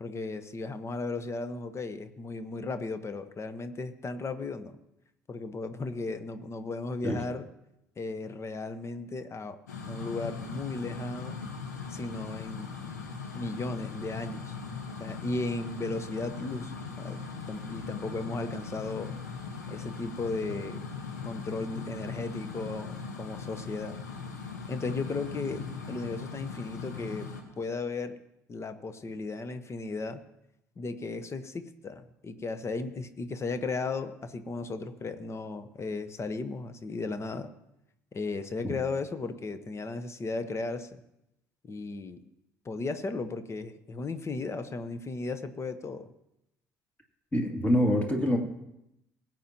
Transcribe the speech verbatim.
Porque si bajamos a la velocidad de un hockey es muy, muy rápido, pero realmente es tan rápido, no. Porque, po- porque no, no podemos viajar eh, realmente a un lugar muy lejano, sino en millones de años. O sea, y en velocidad luz. O sea, tam- y tampoco hemos alcanzado ese tipo de control energético como sociedad. Entonces yo creo que el universo es tan infinito que puede haber la posibilidad en la infinidad de que eso exista y que se haya, y que se haya creado así como nosotros cre- no eh, salimos así de la nada. Eh, se haya creado eso porque tenía la necesidad de crearse y podía hacerlo porque es una infinidad, o sea, en una infinidad se puede todo. Y bueno, ahorita que lo,